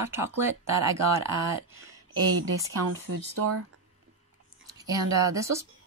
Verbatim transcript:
chocolate that I got at a discount food store. And uh, this was